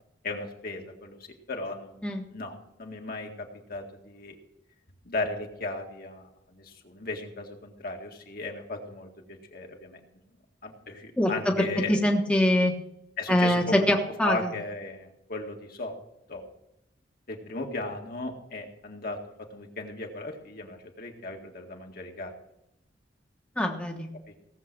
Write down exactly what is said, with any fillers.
È una spesa quello sì, però non Mh. no, non mi è mai capitato di dare le chiavi a nessuno. Invece in caso contrario sì, e mi ha fatto molto piacere ovviamente, insomma. An esci Certo, perché ti anche senti è successo ehm, se poco ti tempo fa appaga. che quello di sotto del primo piano è andato ha fatto un weekend via con la figlia, mi ha lasciato le chiavi per dar da mangiare ai gatti. Ah, vedi. Capi